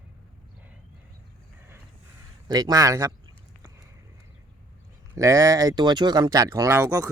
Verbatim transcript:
เล็กมากเลยครับและไอตัวช่วยกำจัดของเราก็คือ